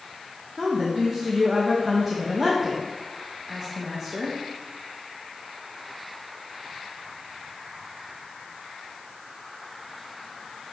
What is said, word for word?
"How the deuce did you ever come to get elected?" asked the master.